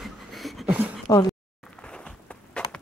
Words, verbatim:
Oh,